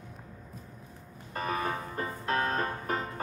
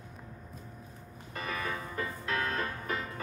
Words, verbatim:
(no speech)